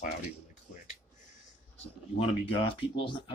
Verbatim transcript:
cloudy really quick. So you want to be goth people